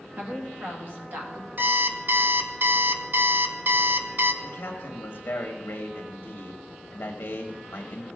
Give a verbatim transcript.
Covering from down. The captain was very grave indeed, and I bade my